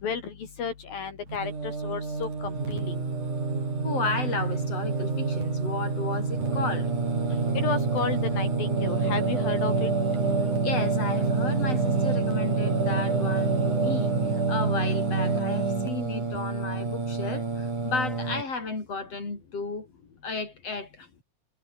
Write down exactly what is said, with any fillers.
well researched and the characters were so compelling. Oh, I love historical fictions. What was it called? It was called The Nightingale. Have you heard of it? Yes, I have heard my sister recommended that one to me a while back. I have seen it on my bookshelf, but I haven't gotten to it yet.